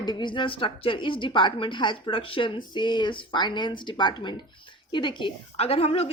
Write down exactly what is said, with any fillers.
Divisional structure, इस department has production, sales, finance department. ये देखिए, अगर हम लोग